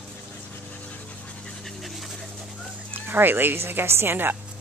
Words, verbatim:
Alright, ladies, I gotta stand up.